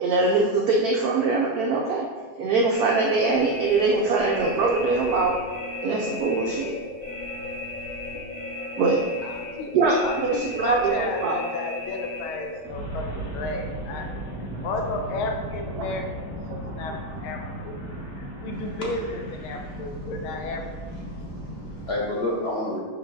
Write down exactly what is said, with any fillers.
And now the niggas think they from there, then okay. And they gonna find out they ain't, and they gonna find out they gonna broke the damn law, and that's some bullshit. But, yeah, I see black people identify as no fucking black. Also, African Americans, so not African. We do business in Africa, we're not African. Hey, but look, on